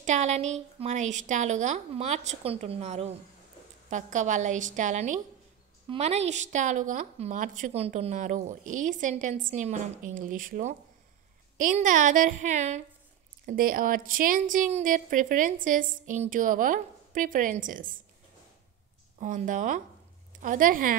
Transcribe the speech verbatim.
ఇష్టాలని మన ఇష్టాలుగా మార్చుకుంటున్నారు. పక్క వాళ్ళ ఇష్టాలని మన ఇష్టాలుగా మార్చుకుంటున్నారు. ఈ సెంటెన్స్ని మనం ఇంగ్లీష్లో in the other hand they are changing there preferences into hour preferences. On the other hand